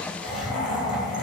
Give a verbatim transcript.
(no speech)